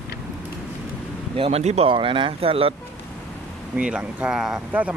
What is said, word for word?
เนี่ยมันที่บอกแล้วนะถ้ารถมีหลังคาถ้า